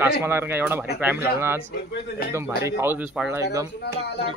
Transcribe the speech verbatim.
task मला कारण का एवढा भारी क्लायमेट झाला आज एकदम भारी पाऊस बिऊस पडला एकदम